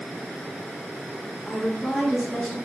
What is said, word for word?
Our reply to special